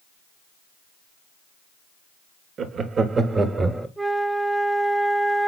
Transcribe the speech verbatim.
(no speech)